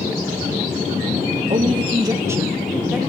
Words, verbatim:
Only conjecture.